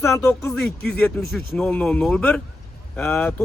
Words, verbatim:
doksan to'qqiz ikki yuz yetmish uch nol nol nol bir